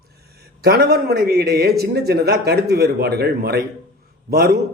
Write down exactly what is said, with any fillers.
கணவன் மனைவியிடையே சின்ன சின்னதாக கருத்து வேறுபாடுகள் மறை வரும்.